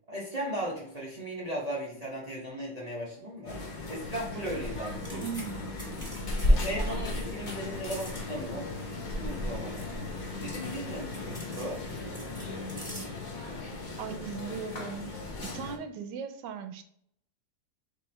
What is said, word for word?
Eskiden daha da çok sarıyor. Şimdi yeni biraz daha bilgisayardan, televizyondan izlemeye başladım da. Eskiden full öyleydi abi. Telefonda şu filmlerinde de bakıp tanıdım. Dizi değil mi? Ay izliyorum. Bir tane diziye sarmıştım.